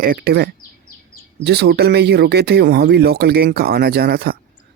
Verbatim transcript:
Active हैं। जिस hotel में ये रुके थे वहाँ भी लोकल गैंग का आना जाना था।